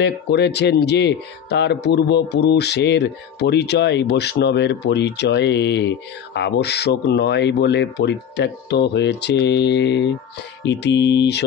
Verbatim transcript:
উল্লেখ করেছেন যে তার পূর্বপুরুষের পরিচয় বৈষ্ণবের পরিচয়ে আবশ্যক নয় বলে পরিত্যক্ত হয়েছে। ইতি